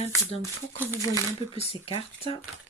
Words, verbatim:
Donc pour que vous voyez un peu plus ces cartes,